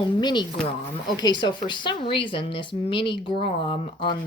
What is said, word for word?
Mini Grom. Okay, so for some reason, this Mini Grom on